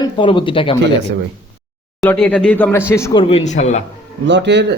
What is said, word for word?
পরবর্তীটাকে আমরা দেখি ভাই। লটে এটা দিয়ে তো আমরা শেষ করব ইনশাআল্লাহ। লটের